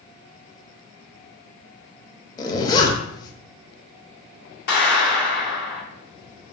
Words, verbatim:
(no speech)